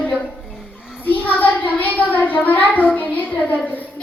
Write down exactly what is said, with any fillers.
सिंह अगर जमे तो अगर जमरा ठोके नेत्र दर्द